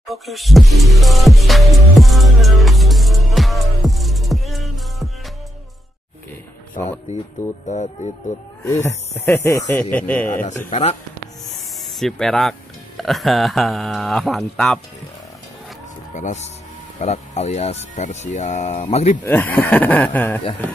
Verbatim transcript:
Tatitut, tatitut. Ini ada si perak. Si perak. Mantap. Si perak, perak alias Persia Maghrib. Ya.